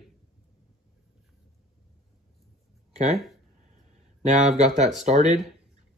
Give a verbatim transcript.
Okay, now I've got that started.